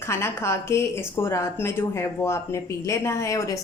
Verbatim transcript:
खाना खा के इसको रात में जो है वो आपने पी लेना है और